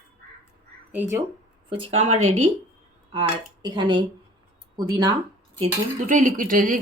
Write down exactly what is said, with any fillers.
এই যে ফুচকা আমার রেডি। আর এখানে পুদিনা তেঁতুল দুটোই লিকুইড রেডি